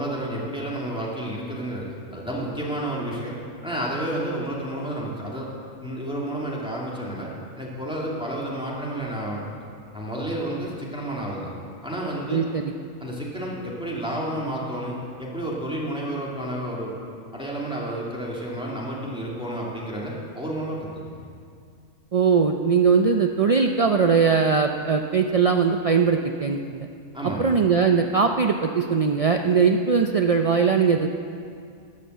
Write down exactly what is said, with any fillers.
பொருளாதாரம் எப்படியெல்லாம் நம்ம வாழ்க்கையில் இருக்குதுங்கிறது அதுதான் முக்கியமான ஒரு விஷயம். ஆனால் அதவே வந்து இன்னொருத்தர் மூலமாக நம்ம அதை இவர் மூலமாக எனக்கு ஆரம்பித்ததுனால எனக்கு பொருளாதார பலவித மாற்றங்களை நான் நான் முதலே வந்து சிக்கனமான ஆள் தான். ஆனால் வந்து அந்த சிக்கனம் எப்படி லாபமாக மாற்றணும், எப்படி ஒரு தொழில் முனைவோருக்கான ஒரு அடையாளமாக நான் இருக்கிற விஷயமா நம்மகிட்டும் இருக்கணும் அப்படிங்கிறத அவர் மூலமாக கற்றுக்கணும். ஓ! நீங்க வந்து இந்த தொழிலுக்கு அவருடைய அ பேச்செல்லாம் வந்து பயன்படுத்திட்டீங்க. ஆமாம். அப்புறம் நீங்க இந்த காப்பீடு பத்தி சொன்னீங்க. இந்த இன்ஃப்ளூயன்சர்கள் வாயிலா நீங்க இத